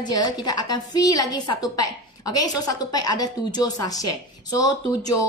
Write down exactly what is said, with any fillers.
je kita akan free lagi satu pack. Okay, so satu pack ada tujuh sachet. So tujuh